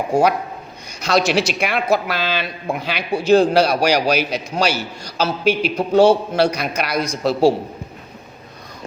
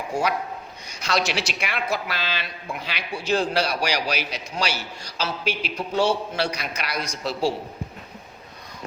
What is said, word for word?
គាត់ហើយចំណុចការគាត់បានបង្ហាញពួកយើងនៅអ្វីអ្វីដែលថ្មីអំពីពិភពលោកនៅខាងក្រៅសភៅពុំ